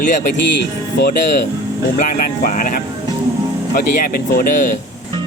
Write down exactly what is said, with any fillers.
เลือกไปที่โฟลเดอร์มุมล่างด้านขวานะครับเขาจะแยกเป็นโฟลเดอร์